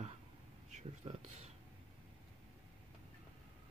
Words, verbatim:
Not sure if that's